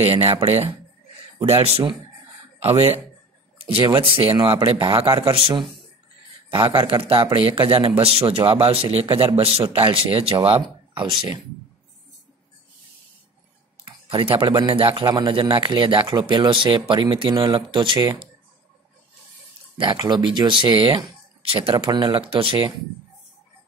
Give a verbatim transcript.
એને આપણે ઉડાડશું. હવે જે વધશે એનો આપણે ભાગાકાર કરશું. ભાગાકાર કરતાં આપણે એક હજાર ને બસો જવાબ આવશે એટલે એક હજાર બસો ટાળશે જવાબ આવશે. ફરીથી આપણે બંને દાખલામાં નજર નાખી લઈએ. દાખલો પહેલો છે પરિમિતિનો લગતો છે, દાખલો બીજો છે ક્ષેત્રફળને લગતો છે.